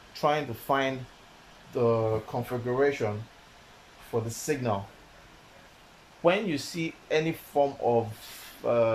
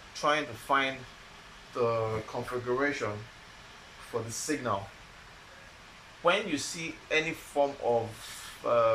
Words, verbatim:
trying to find the configuration for the signal. When you see any form of uh,